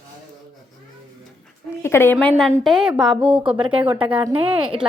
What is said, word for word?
ఇక్కడ ఏమైందంటే బాబు కొబ్బరికాయ కొట్టగానే ఇట్లా